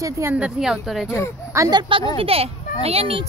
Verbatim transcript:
થી અંદર થી આવતો રહે છે અંદર પગ મૂકી દે અહીંયા નીચે